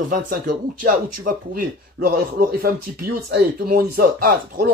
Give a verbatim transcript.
vingt-cinq heures, où tu, où tu vas courir, leur, leur, leur fait un petit piout, allez, tout le monde y sort, ah, c'est trop long.